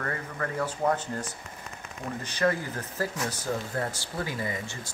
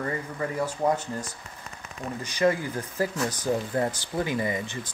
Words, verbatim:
For everybody else watching this, I wanted to show you the thickness of that splitting edge. It's